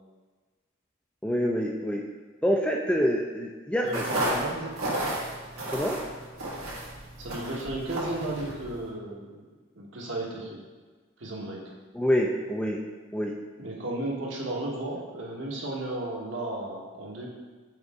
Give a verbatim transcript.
Oui, oui, oui. En fait, heu, il y a Ça doit faire une quinzaine comment? ça devrait faire une quinzaine d'années que que ça a été fait, Prison Break. Oui, oui, oui. Mais quand même, quand tu la revois, heu, même si on est en là, en deux